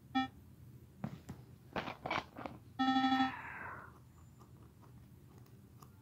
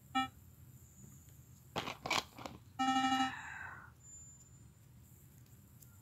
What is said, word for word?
(no speech)